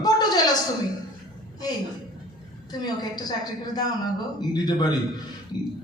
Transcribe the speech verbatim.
বড্ড জেলাস তুমি। এই না তুমি ওকে একটা চাকরি করে দাও না গো। দিতে পারি।